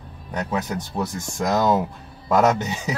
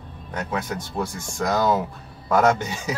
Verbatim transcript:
né, com essa disposição. Parabéns.